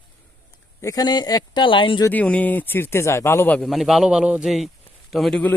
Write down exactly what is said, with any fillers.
এখানে একটা লাইন যদি উনি ছিঁড়তে যায় ভালোভাবে, মানে ভালো ভালো যেই টমেটোগুলো